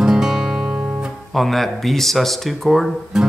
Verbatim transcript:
on that B sus two chord.